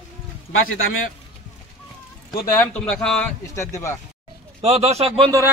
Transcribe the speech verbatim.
বাসিতে আমি তো দেম তোমরা খাওয়া স্টার্ট দিবা। তো দর্শক বন্ধুরা